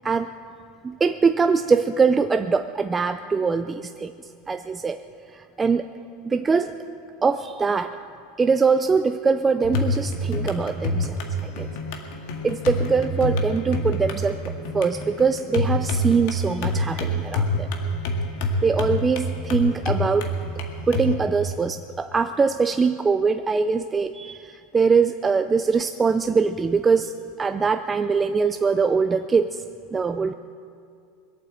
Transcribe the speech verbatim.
And it becomes difficult to ado- adapt to all these things, as you said. And because of that, it is also difficult for them to just think about themselves, I guess. It's difficult for them to put themselves first because they have seen so much happening around them. They always think about putting others first. After especially COVID, I guess they there is uh, this responsibility, because at that time millennials were the older kids, the old